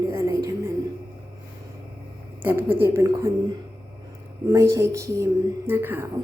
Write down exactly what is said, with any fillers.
หรืออะไรทั้งนั้นแต่ปกติเป็นคนไม่ใช้ครีมหน้าขาว